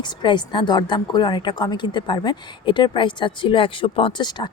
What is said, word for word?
Fixed price না, দরদাম করে অনেকটা কমে কিনতে পারবেন। এটার প্রাইস চাচ্ছিল একশো পঞ্চাশ টাকা।